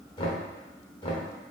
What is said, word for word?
(no speech)